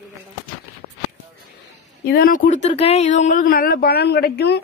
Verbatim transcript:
இதை நான் கொடுத்துருக்கேன். இது உங்களுக்கு நல்ல பலன் கிடைக்கும்.